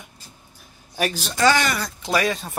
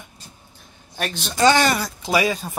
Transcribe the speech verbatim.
Exactly.